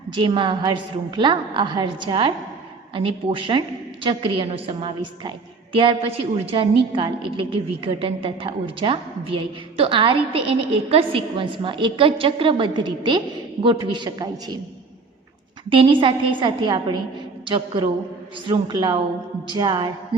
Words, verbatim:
જેમાં આહાર શૃંખલા, આહાર જાળ અને પોષણ ચક્રિયનો સમાવેશ થાય. ત્યાર પછી ઉર્જા નિકાલ એટલે કે વિઘટન તથા ઉર્જા વ્યય. તો આ રીતે એને એક જ સિક્વન્સમાં એક જ ચક્રબદ્ધ રીતે ગોઠવી શકાય છે. તેની સાથે સાથે આપણે ચક્રો, શૃંખલાઓ, જાળ